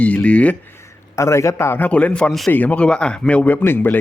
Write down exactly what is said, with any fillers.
หรืออะไรก็ตามถ้าคุณเล่นฟอนต์สี่ก็คือว่าอ่ะเมลเว็บหนึ่งไปเลย